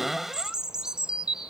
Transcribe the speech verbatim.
(no speech)